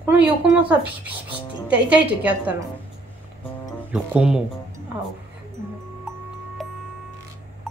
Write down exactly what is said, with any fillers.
この横もさ、ピキピキピキって痛い痛い時あったの。横も。あ、